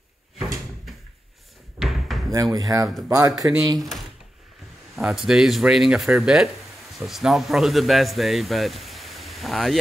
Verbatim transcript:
Then we have the balcony. Uh, today is raining a fair bit, so it's not probably the best day, but uh, yeah.